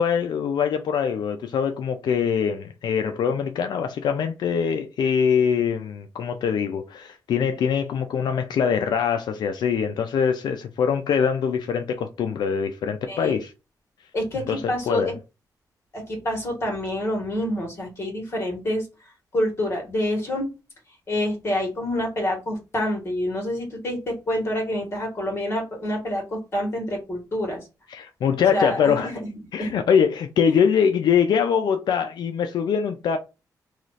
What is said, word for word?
vay- vaya por ahí, güey. Tú sabes como que eh, República Dominicana básicamente, eh, ¿cómo te digo? Tiene, tiene como que una mezcla de razas y así. Entonces se, se fueron quedando diferentes costumbres de diferentes Eh, países. es que aquí Entonces, pasó, pues, aquí pasó también lo mismo, o sea, aquí hay diferentes culturas. De hecho, este, hay como una pelea constante. Yo no sé si tú te diste cuenta ahora que viniste a Colombia, hay una, una pelea constante entre culturas. O muchacha, sea, pero oye, que yo llegué, llegué a Bogotá y me subí en un taxi.